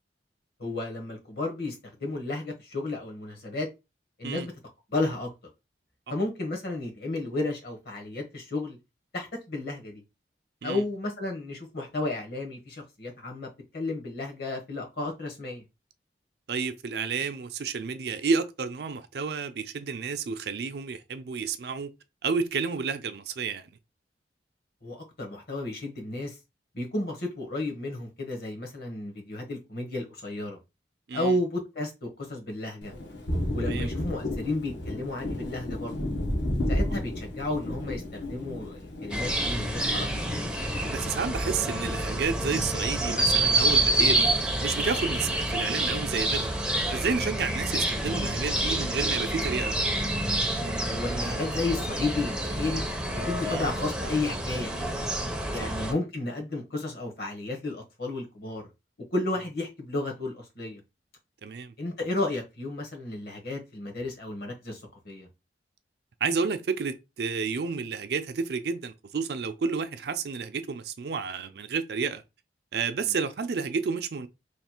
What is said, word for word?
هو لمّا الكبار بيستخدموا اللهجة في الشغل أو المناسبات، الناس إمم. بتتقبلها أكتر، آه. فممكن مثلًا يتعمل وِرَش أو فعاليات في الشغل تحتفي باللهجة دي، إمم. أو مثلًا نشوف محتوى إعلامي فيه شخصيات عامة بتتكلم باللهجة في لقاءات رسمية. طيب في الإعلام والسوشيال ميديا إيه أكتر نوع محتوى بيشد الناس ويخلّيهم يحبّوا يسمعوا أو يتكلموا باللهجة المصرية يعني؟ هو أكتر محتوى بيشد الناس بيكون بسيط وقريب منهم كده زي مثلًا فيديوهات الكوميديا القصيرة، إمم. أو بودكاست وقصص باللهجة، ولمّا تمام. يشوفوا مؤثرين بيتكلموا عادي باللهجة برضه، ساعتها بيتشجعوا إن هم يستخدموا الكلمات دي من غير حرج. بس ساعات باحس إن اللهجات زي الصعيدي مثلًا أو البحيري مش بتاخد مساحة في الإعلام أوي زي غيرها، فإزاي نشجّع الناس يستخدموا اللهجات دي من غير ما يبقى في تريقة؟ هو اللهجات زي الصعيدي والبحيري بتدّي طابع خاص لأي حكاية كده، يعني ممكن نقدّم قصص أو فعاليات للأطفال والكبار، وكل واحد يحكي بلغته الأصلية. تمام. أنت إيه رأيك في يوم مثلًا للهجات في المدارس أو المراكز الثقافية؟ عايز أقول لك فكرة يوم اللهجات هتفرق جدًا، خصوصًا لو كل واحد حس إن لهجته مسموعة من غير تريقة، آآ بس إمم. لو حد لهجته مش من